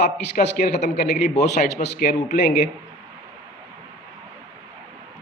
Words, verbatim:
आप इसका स्क्वायर ख़त्म करने के लिए बोथ साइड्स पर स्क्वायर रूट लेंगे।